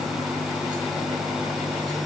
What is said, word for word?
(no speech)